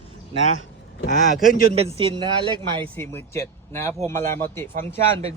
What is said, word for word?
นะอ่าเครื่องยนต์เบนซินนะฮะเลขใหม่ สี่หมื่นเจ็ดพัน นะพวงมาลัยมัลติฟังก์ชันเป็น